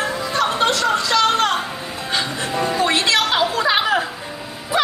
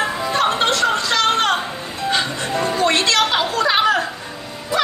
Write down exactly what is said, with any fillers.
他们都受伤了，我一定要保护他们。